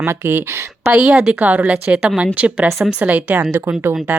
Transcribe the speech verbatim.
ఆమెకి పై అధికారుల చేత మంచి ప్రశంసలు అయితే అందుకుంటూ ఉంటారు.